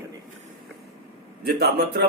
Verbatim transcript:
যে তাপমাত্রা